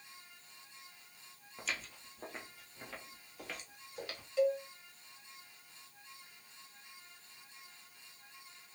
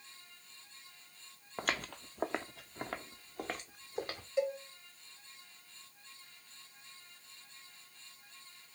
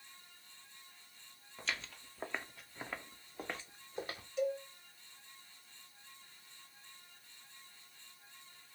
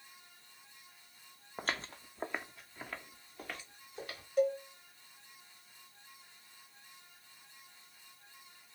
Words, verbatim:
(no speech)